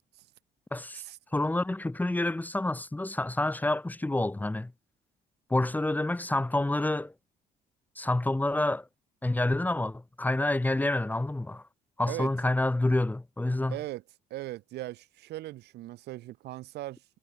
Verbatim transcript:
Ya, sorunların kökünü görebilsen aslında sen, sen şey yapmış gibi oldun hani borçları ödemek semptomları semptomlara engelledin ama kaynağı engelleyemedin, anladın mı? Hastalığın Evet, kaynağı duruyordu. O yüzden evet, evet. Ya ş- şöyle düşün. Mesela işte kanser